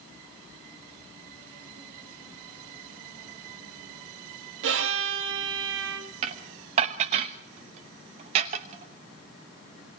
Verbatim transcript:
(no speech)